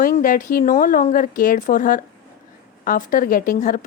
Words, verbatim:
showing that he no longer cared for her after getting her